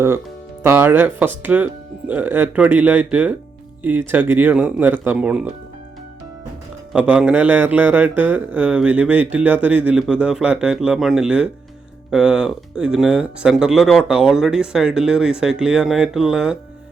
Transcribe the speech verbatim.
താഴെ ഫസ്റ്റ് ഏറ്റവും അടിയിലായിട്ട് ഈ ചകിരിയാണ് നിരത്താൻ പോകുന്നത്. അപ്പോൾ അങ്ങനെ ലെയർ ലെയറായിട്ട് വലിയ വെയിറ്റ് ഇല്ലാത്ത രീതിയിൽ ഇപ്പോൾ ഇത് ഫ്ലാറ്റായിട്ടുള്ള മണ്ണിൽ ഇതിന് സെൻറ്ററിലൊരു ഓട്ട, ഓൾറെഡി സൈഡിൽ റീസൈക്കിൾ ചെയ്യാനായിട്ടുള്ള